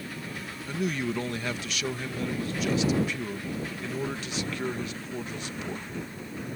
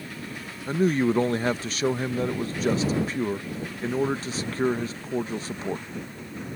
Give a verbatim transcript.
I knew you would only have to show him that it was just and pure in order to secure his cordial support.